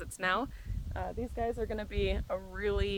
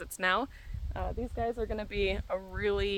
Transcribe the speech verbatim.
It's now. Uh, these guys are going to be a really